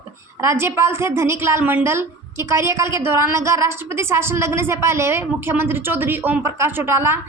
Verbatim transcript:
राज्यपाल थे धनिकलाल मंडल के कार्यकाल के दौरान लगा। राष्ट्रपति शासन लगने से पहले मुख्यमंत्री चौधरी ओम प्रकाश चौटाला